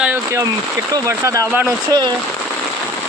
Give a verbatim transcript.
આવ્યો કે આમ કેટલો વરસાદ આવવાનો છે